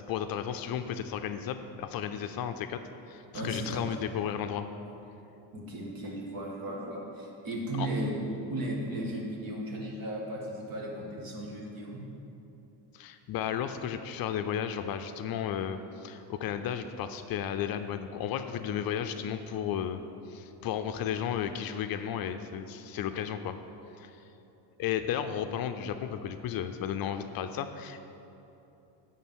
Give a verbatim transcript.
pourrait être intéressant. Si tu veux, on peut essayer de s'organiser ça, un de ces quatre. Parce que j'ai très envie de découvrir l'endroit. Ok, ok, je vois, je vois, je vois. Et pour les, pour, les, pour les jeux vidéo, tu as déjà participé à des compétitions de jeux vidéo? Bah, lorsque j'ai pu faire des voyages, genre, bah, justement euh, au Canada, j'ai pu participer à des LAN. Ouais, donc, en vrai, je profite de mes voyages justement pour, euh, pour rencontrer des gens euh, qui jouent également et c'est l'occasion quoi. Et d'ailleurs, en reparlant du Japon, parce que du coup, ça m'a donné envie de parler de ça.